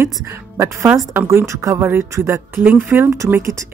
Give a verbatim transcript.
But first I'm going to cover it with a cling film to make it